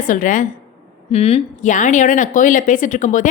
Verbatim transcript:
சொல்கிறேன். ம் யானையோட நான் கோயிலில் பேசிகிட்டு இருக்கும்போதே